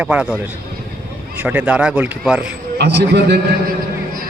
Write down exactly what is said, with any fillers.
পাড়া দলের শটে দ্বারা গোলকিপার